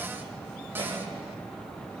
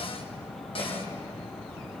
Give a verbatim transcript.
(no speech)